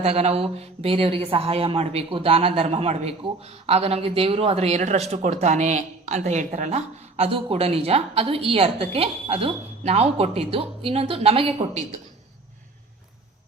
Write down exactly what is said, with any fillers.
ಆದಾಗ ನಾವು ಬೇರೆಯವರಿಗೆ ಸಹಾಯ ಮಾಡಬೇಕು, ದಾನ ಧರ್ಮ ಮಾಡಬೇಕು, ಆಗ ನಮಗೆ ದೇವರು ಅದರ ಎರಡರಷ್ಟು ಕೊಡ್ತಾನೆ ಅಂತ ಹೇಳ್ತಾರಲ್ಲ, ಅದು ಕೂಡ ನಿಜ. ಅದು ಈ ಅರ್ಥಕ್ಕೆ, ಅದು ನಾವು ಕೊಟ್ಟಿದ್ದು, ಇನ್ನೊಂದು ನಮಗೆ ಕೊಟ್ಟಿದ್ದು.